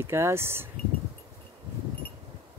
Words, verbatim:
Ikas